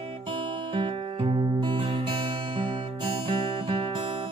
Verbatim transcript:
(no speech)